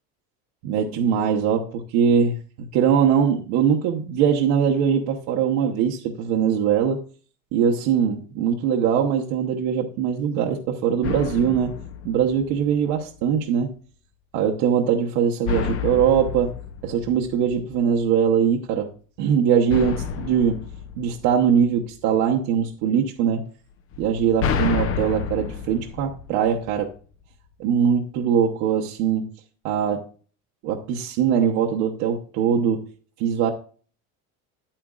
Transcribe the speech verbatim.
É demais, ó, porque, querendo ou não, eu nunca viajei, na verdade, eu viajei para fora uma vez, foi para Venezuela, e assim, muito legal, mas tenho vontade de viajar para mais lugares para fora do Brasil, né? No Brasil é que eu já viajei bastante, né? Aí eu tenho vontade de fazer essa viagem para Europa. Essa última vez que eu viajei para Venezuela aí, cara, viajei antes de, de estar no nível que está lá em termos políticos, né? Viajei lá, fiquei no hotel lá, cara, de frente com a praia, cara. É muito louco, assim, a, a piscina era em volta do hotel todo. Fiz lá